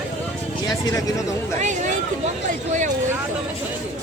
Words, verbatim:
એસી ના કિલો તો હું લાગે.